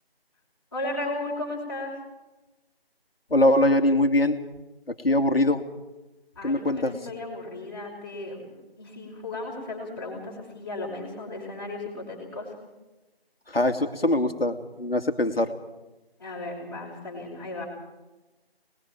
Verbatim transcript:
Hola Raúl, ¿cómo estás? Hola, hola Yani, muy bien. Aquí aburrido. ¿Qué Ay, me yo también cuentas? estoy aburrida. Te... ¿Y si jugamos a hacernos preguntas así a lo menso, de escenarios hipotéticos? Ah, eso, eso me gusta, me hace pensar. A ver, va, está bien, ahí va.